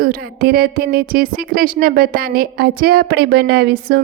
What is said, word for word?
રાધે રાધે ને જય શ્રી કૃષ્ણ બધાને. આજે આપણે બનાવીશું